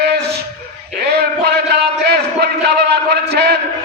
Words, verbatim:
এরপরে যারা দেশ পরিচালনা করেছেন